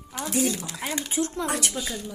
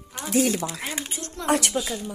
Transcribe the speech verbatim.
Değil var. Anne bu Türk malı. Aç bakalım.